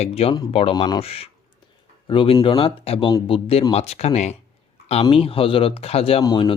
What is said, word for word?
একজন বড় মানুষ। রবীন্দ্রনাথ এবং বুদ্ধের মাঝখানে আমি হযরত খাজা মঈনুদ্দিন